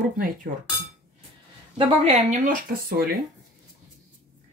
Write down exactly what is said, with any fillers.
крупной теркой. Добавляем немножко соли.